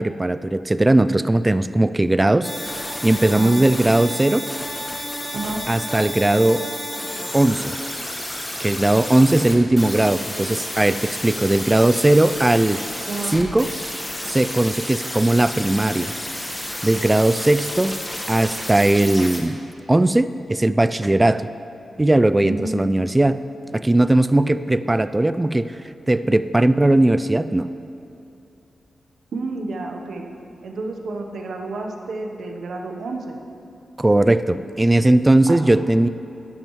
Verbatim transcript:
preparatoria, etcétera, nosotros como tenemos como que grados y empezamos desde el grado cero hasta el grado once, que el grado once es el último grado. Entonces, a ver, te explico, del grado cero al cinco se conoce que es como la primaria, del grado sexto hasta el once es el bachillerato y ya luego ahí entras a la universidad. Aquí no tenemos como que preparatoria, como que te preparen para la universidad, no. Mm, ya, ok. Entonces cuando te graduaste del grado once. Correcto. En ese entonces yo tenía